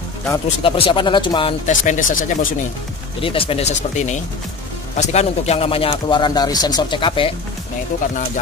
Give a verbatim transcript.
Yang terus kita persiapkan adalah cuma tes pendek saja bosku nih. Jadi tes pendek seperti ini. Pastikan untuk yang namanya keluaran dari sensor C K P, nah itu karena